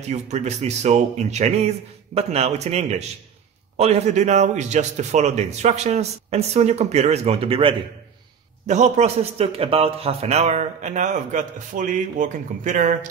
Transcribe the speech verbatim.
you've previously saw in Chinese, but now it's in English. All you have to do now is just to follow the instructions, and soon your computer is going to be ready. The whole process took about half an hour, and now I've got a fully working computer